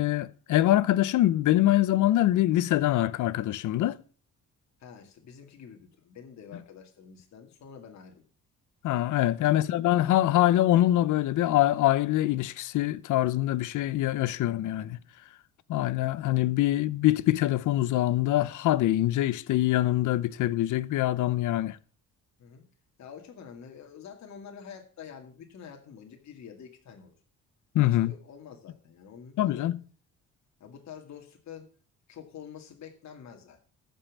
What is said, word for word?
Eee, ev arkadaşım benim aynı zamanda li liseden arka arkadaşımdı. Ha işte bizimki gibi bir durum. Benim de ev arkadaşlarım listedendi. Sonra ben ayrıldım. Ha, evet. Yani mesela ben ha, hala onunla böyle bir a- aile ilişkisi tarzında bir şey ya- yaşıyorum yani. Hala hani bir bit bir telefon uzağında ha deyince işte yanımda bitebilecek bir adam yani. Hı hı. Ya o çok önemli. Zaten onlar bir hayatta yani bütün hayatım boyunca bir ya da iki tane olur. Hı hı. Başka olmaz zaten. Yani onun Tabii hani canım. ya bu tarz dostlukların çok olması beklenmez zaten.